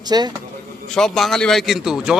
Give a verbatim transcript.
সব বাঙালি ভাই কিন্তু